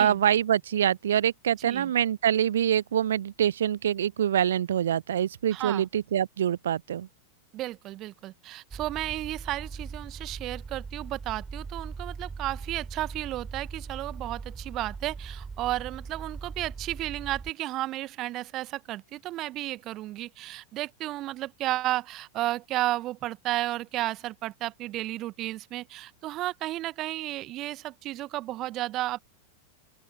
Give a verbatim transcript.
Vibe अच्छी आती है, और एक कहते हैं ना जी। मेंटली भी एक वो मेडिटेशन के इक्विवेलेंट हो जाता है, हाँ। स्पिरिचुअलिटी से आप जुड़ पाते हो। बिल्कुल, बिल्कुल। सो मैं ये सारी चीज़ें उनसे शेयर करती हूँ, बताती हूँ, तो उनको मतलब काफ़ी अच्छा फ़ील होता है कि चलो बहुत अच्छी बात है और मतलब उनको भी अच्छी फ़ीलिंग आती है कि हाँ, मेरी फ्रेंड ऐसा-ऐसा करती है तो मैं भी ये करूँगी। देखती हूँ मतलब क्या अ, क्या वो पड़ता है और क्या असर पड़ता है अपनी डेली रूटीन्स में। तो हाँ, कहीं न कहीं ये ये सब चीज़ों का बहुत ज़्यादा